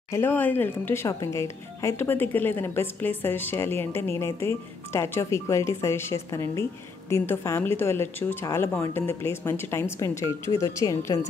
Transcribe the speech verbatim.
Hello all, welcome to shopping guide. Hyderabad దగ్గరలో ఏదైనా best place suggest చేయాలి అంటే నేనైతే స్టాచ్యూ ఆఫ్ ఈక్వాలిటీ సజెస్ట్ చేస్తానండి. దీంతో ఫ్యామిలీతో వెళ్ళొచ్చు, చాలా బాగుంటుంది ప్లేస్, మంచి టైం స్పెండ్ చేయొచ్చు. ఇది వచ్చి ఎంట్రన్స్